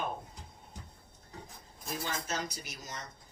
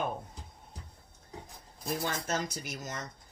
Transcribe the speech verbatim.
Oh, we want them to be warm.